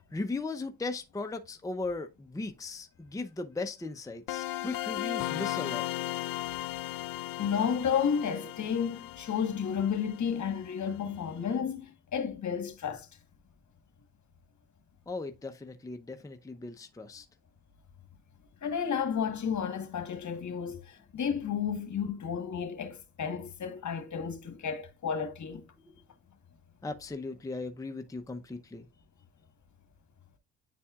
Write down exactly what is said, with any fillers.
Reviewers who test products over weeks give the best insights. Quick reviews miss a lot. Long term testing shows durability and real performance, it builds trust. Oh, it definitely, it definitely builds trust. And I love watching honest budget reviews. They prove you don't need expensive items to get quality. Absolutely, I agree with you completely.